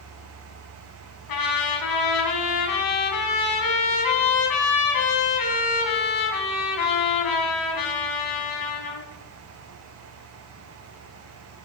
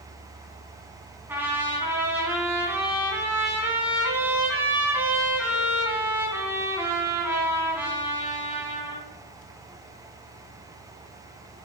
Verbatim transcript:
(no speech)